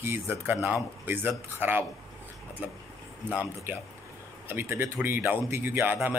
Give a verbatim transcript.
की इज़्ज़त का नाम इज़्ज़त ख़राब हो, मतलब नाम तो क्या। अभी तबीयत थोड़ी डाउन थी क्योंकि आधा मैं